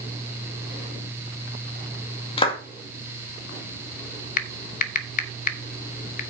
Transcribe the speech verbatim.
(no speech)